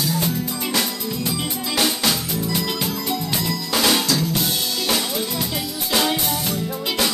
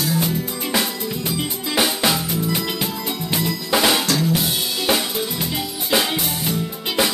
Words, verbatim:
(no speech)